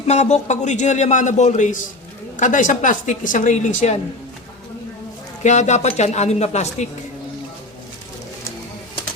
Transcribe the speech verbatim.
Mga bok, pag original Yamaha ball race, kada isang plastic, isang railings yan. Kaya dapat yan, anim na plastic.